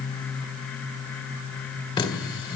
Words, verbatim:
(no speech)